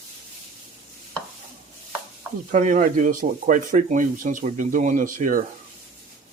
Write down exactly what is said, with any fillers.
Penny and I do this quite frequently since we've been doing this here